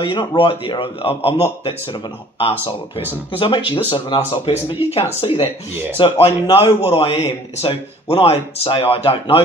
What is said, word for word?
You're not right there. I'm not that sort of an arsehole person, because I'm actually this sort of an arsehole person, yeah. but you can't see that. Yeah. So I know what I am. So when I say I don't know